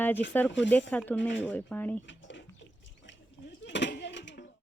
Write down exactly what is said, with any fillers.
હજી સરખું દેખાતું નહીં હોય પાણી.